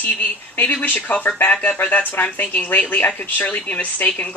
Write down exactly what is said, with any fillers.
T V. Maybe we should call for backup, or that's what I'm thinking lately. I could surely be mistaken.